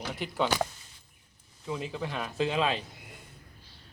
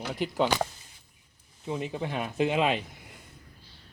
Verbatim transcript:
อาทิตย์ก่อนช่วงนี้ก็ไปหาซื้ออะไร